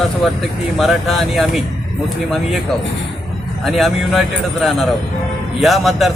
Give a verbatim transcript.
असं वाटतं की मराठा आणि आम्ही मुस्लिम आम्ही एक आहोत आणि आम्ही युनायटेडच राहणार आहोत. या मतदार